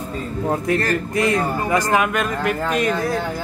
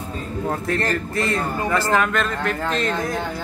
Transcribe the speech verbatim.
fourteen, fifteen. Last number, fifteen.